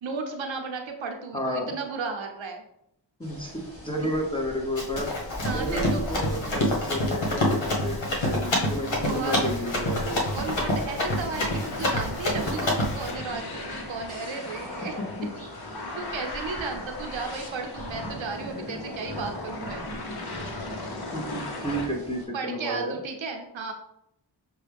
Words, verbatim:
Notes बना बना के पढ़ तू भी, तू हाँ। इतना बुरा हाल रहा है। जरूरत है मेरे को, मैं हाँ तेरे को। और और ऊपर से ऐसे सवाल कि तू जानती है डब्ल्यू का कौन है, राजनीति कौन है? अरे रे तू कैसे नहीं जानता? तू जा भाई पढ़ तू, मैं तो जा रही हूँ अभी, तेरे से क्या ही बात करूँ मैं। ठीक है ठीक है, पढ़ चलो के आ बाय। तू, ठीक है? हाँ।